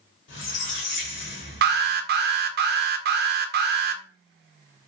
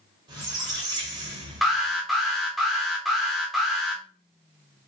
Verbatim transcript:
(no speech)